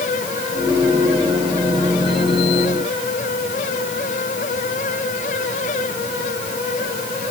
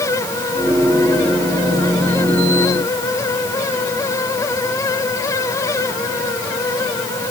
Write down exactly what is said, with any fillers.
(no speech)